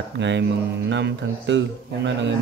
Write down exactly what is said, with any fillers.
Ngày mùng năm tháng tư, hôm nay là ngày